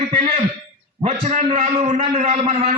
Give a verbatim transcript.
తెలియదు. వచ్చినన్ని రాళ్ళు ఉన్నన్ని రాళ్ళు మనం